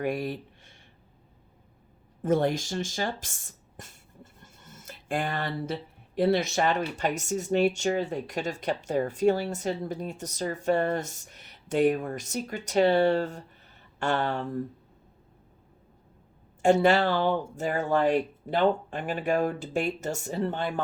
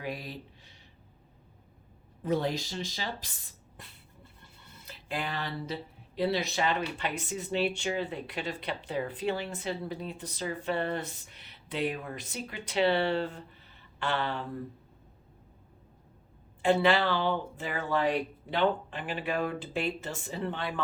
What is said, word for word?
create relationships. And in their shadowy Pisces nature, they could have kept their feelings hidden beneath the surface. They were secretive. Um, and now they're like, nope, I'm going to go debate this in my mind.